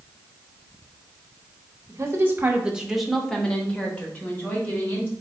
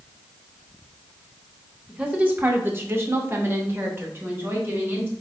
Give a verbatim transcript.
Because it is part of the traditional feminine character to enjoy giving in